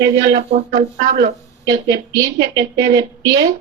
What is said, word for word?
le dio al apóstol Pablo, que el que piense que esté de pie,